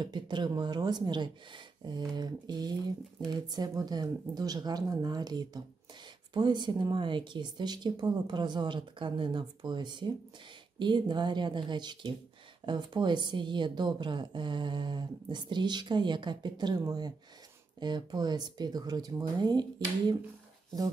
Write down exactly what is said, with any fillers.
підтримує розміри, і це буде дуже гарно на літо. В поясі немає кісточки, полупрозора тканина в поясі і два ряди гачків. В поясі є добра стрічка, яка підтримує пояс під грудьми і